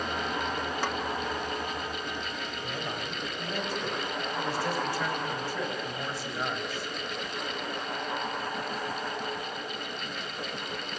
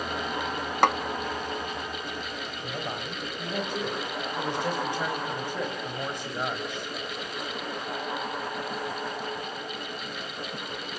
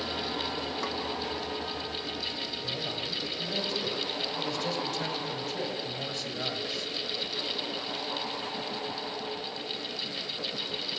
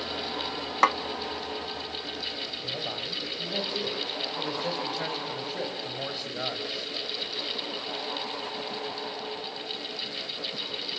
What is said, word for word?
That's good. I was just returning from a trip for more cigars.